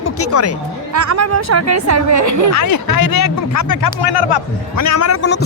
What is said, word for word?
কি করে? আমার বাবা সরকারি সার্ভে। আই হাই রে, একদম খাপে খাপ ময়নার বাপ। মানে আমার আর কোনো তো